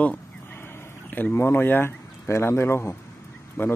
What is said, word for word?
El mono ya pelando el ojo. Bueno.